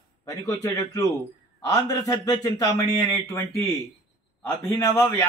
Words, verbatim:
పనికొచ్చేటట్లు ఆంధ్ర సత్వ చింతామణి అనేటువంటి అభినవ